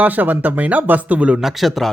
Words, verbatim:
ప్రకాశవంతమైన వస్తువులు నక్షత్రాలు.